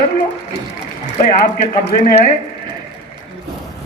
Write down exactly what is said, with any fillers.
भाई आपके कब्जे में है,